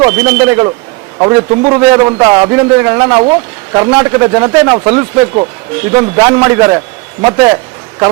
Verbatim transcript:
ಅಭಿನಂದನೆಗಳು, ಅವರಿಗೆ ತುಂಬ ಹೃದಯದಂಥ ಅಭಿನಂದನೆಗಳನ್ನ ನಾವು ಕರ್ನಾಟಕದ ಜನತೆ ನಾವು ಸಲ್ಲಿಸಬೇಕು. ಇದೊಂದು ಬ್ಯಾನ್ ಮಾಡಿದ್ದಾರೆ. ಮತ್ತು